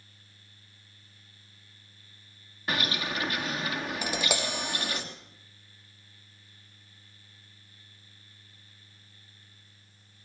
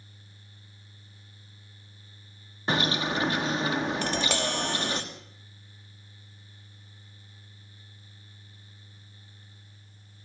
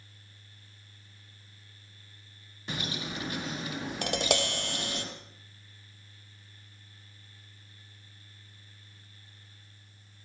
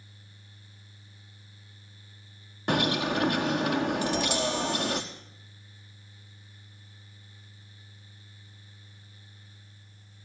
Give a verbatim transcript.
(no speech)